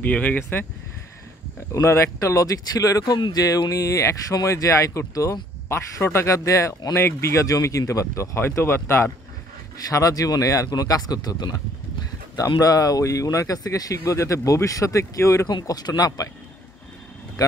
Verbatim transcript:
বিয়ে হয়ে গেছে। ওনার একটা লজিক ছিল এরকম যে উনি এক সময় যে আয় করতো পাঁচশো টাকা দিয়ে অনেক বিঘা জমি কিনতে পারতো, হয়তো বা তার সারা জীবনে আর কোনো কাজ করতে হতো না। তো আমরা ওই ওনার কাছ থেকে শিখবো যাতে ভবিষ্যতে কেউ এরকম কষ্ট না পায়।